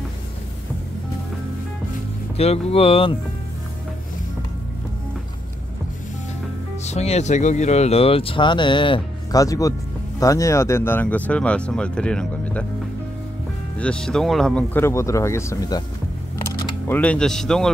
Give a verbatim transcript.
결국은 성의 제거기를 늘 차 안에 가지고 다녀야 된다는 것을 말씀을 드리는 겁니다. 이제 시동을 한번 걸어 보도록 하겠습니다. 원래 이제 시동을